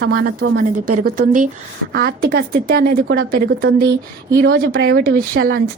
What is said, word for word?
సమానత్వం అనేది పెరుగుతుంది, ఆర్థిక స్థితి అనేది కూడా పెరుగుతుంది. ఈరోజు ప్రైవేటు విషయాలు